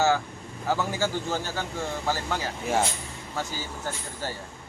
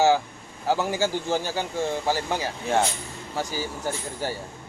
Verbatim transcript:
Abang ini kan tujuannya kan ke Palembang ya? Iya. Masih mencari kerja ya?